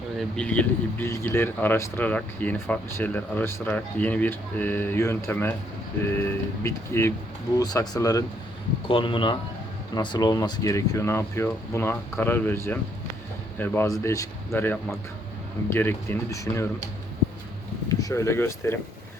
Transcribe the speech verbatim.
bilgi, bilgiler araştırarak, yeni farklı şeyler araştırarak yeni bir e, yönteme, e, bit, e, bu saksıların konumuna nasıl olması gerekiyor, ne yapıyor, buna karar vereceğim. E, bazı değişiklikler yapmak gerektiğini düşünüyorum. Şöyle göstereyim.